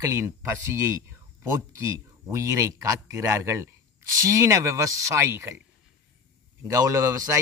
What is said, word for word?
மக்களின் பசியை போக்கி உயிரை காக்கிறார்கள் சீன விவசாயிகள். இங்கே உள்ள விவசாயி